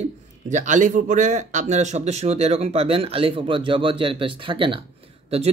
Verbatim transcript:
যে আলিফ উপরে আপনারা শব্দের শুরুতে এরকম পাবেন, আলিফ উপরে জবর জের পেশ থাকে না। তো